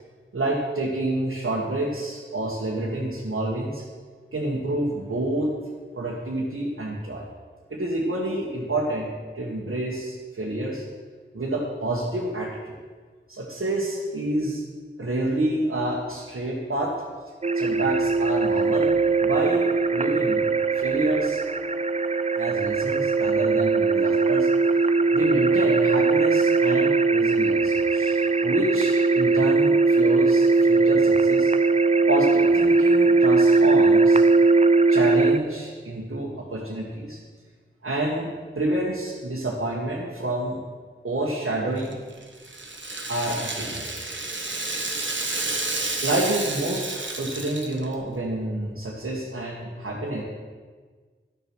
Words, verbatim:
like taking short breaks or celebrating small wins can improve both productivity and joy. It is equally important to embrace failures with a positive attitude. Success is rarely a straight path. Setbacks are normal. By viewing failures as lessons rather than disasters, we maintain happiness and resilience, which in turn fuels future success. Positive thinking transforms challenge into opportunities and prevents disappointment from overshadowing our achievements. Life is most fulfilling, you know, when success and happiness